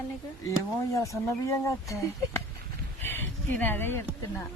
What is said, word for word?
ఏమో ఇలా సన్న బియ్యంగా తినాడే చెప్తున్నా.